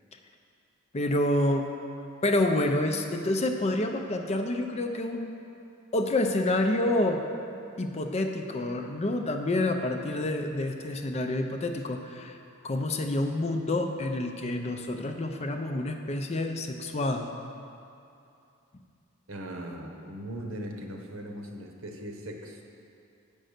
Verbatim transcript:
Pero, pero bueno, es, entonces podríamos plantearnos, yo creo que un otro escenario hipotético, ¿no? También a partir de, de este escenario hipotético, ¿cómo sería un mundo en el que nosotros no fuéramos una especie sexuada? Ah, un mundo en el que no fuéramos una especie de sexo.